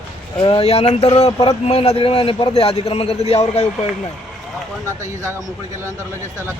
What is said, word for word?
यानंतर परत महिना दीड महिन्याने परत हे अतिक्रमण करतील, यावर काही उपाय नाही. आपण आता ही जागा मोकळी केल्यानंतर लगेच त्याला